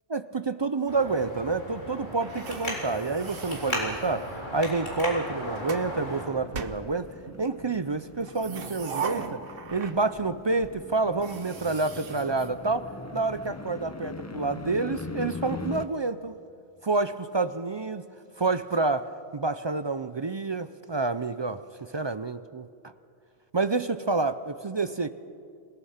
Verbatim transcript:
É porque todo mundo aguenta, né? Todo, todo pobre tem que aguentar. E aí você não pode aguentar. Aí vem Collor que não aguenta, aí Bolsonaro também não aguenta. É incrível. Esse pessoal de extrema-direita, eles batem no peito e falam, vamos metralhar, petralhada e tal. Na hora que a corda aperta pro lado deles, eles falam que não aguentam. Foge para os Estados Unidos, foge para a Embaixada da Hungria. Ah, amiga, ó, sinceramente. Mas deixa eu te falar, eu preciso descer